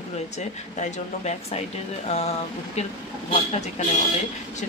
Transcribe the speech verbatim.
রয়েছে, তাই জন্য ব্যাক সাইডের হুকের ঘরটা যেখানে হবে